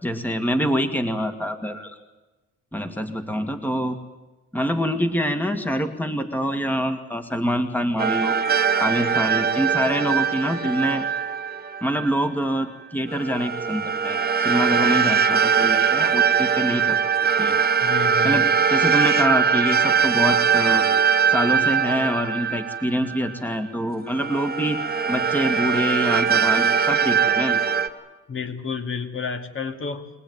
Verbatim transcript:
जैसे मैं भी वही कहने वाला था, अगर मतलब सच बताऊं तो तो मतलब उनकी क्या है ना, शाहरुख खान बताओ या अ, सलमान खान मान लो, आमिर खान, इन सारे लोगों की ना फिल्में मतलब लोग थिएटर जाने की पसंद करते हैं, सिनेमाघरों में जाना पसंद करते हैं, ओटीटी पे नहीं कर सकते। जी जी मतलब जैसे तुमने कहा कि ये सब तो बहुत अ, सालों से हैं और इनका एक्सपीरियंस भी अच्छा है, तो मतलब लोग भी, बच्चे बूढ़े या जवान सब देखते हैं। बिल्कुल बिल्कुल, आजकल तो